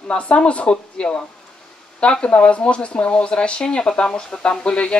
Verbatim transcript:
на сам исход дела, так и на возможность моего возвращения, потому что там были, я